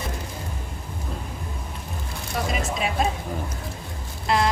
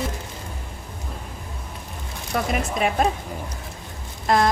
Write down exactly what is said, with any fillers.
coconut scraper. Uh,